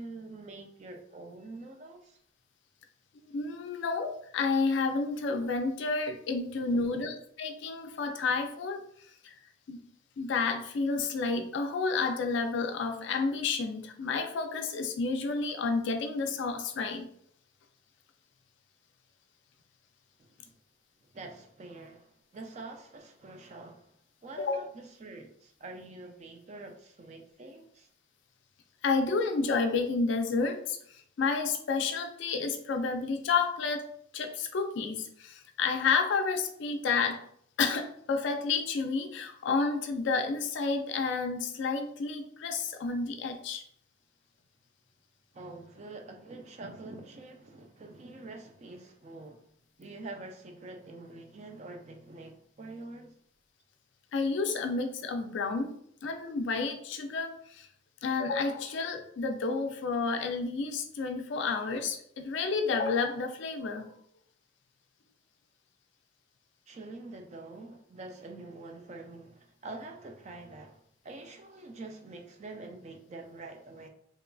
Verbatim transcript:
You make your own noodles? Mm, no, I haven't uh, ventured into noodles making for Thai food. That feels like a whole other level of ambition. My focus is usually on getting the sauce right. That's fair. The sauce is crucial. What about desserts? Are you a baker of sweet things? I do enjoy baking desserts. My specialty is probably chocolate chips cookies. I have a recipe that perfectly chewy on the inside and slightly crisp on the edge. Oh, good. A good chocolate chip cookie recipe is gold. Do you have a secret ingredient or technique for yours? I use a mix of brown and white sugar and I chill the dough for at least twenty-four hours. It really developed the flavor. Chilling the dough? That's a new one for me. I'll have to try that. I usually just mix them and bake them right away.